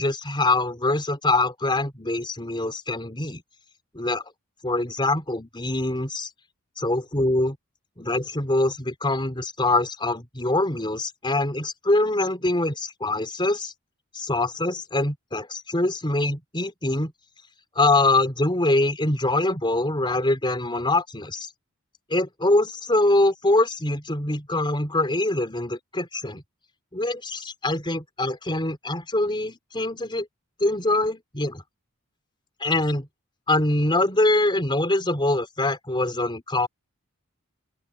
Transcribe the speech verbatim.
just how versatile plant-based meals can be. Le- For example, beans, tofu, vegetables become the stars of your meals, and experimenting with spices, sauces, and textures made eating uh, the way enjoyable rather than monotonous. It also forces you to become creative in the kitchen, which I think I can actually came to, ju- to enjoy. Yeah. And another noticeable effect was on